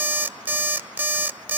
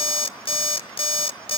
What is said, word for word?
(no speech)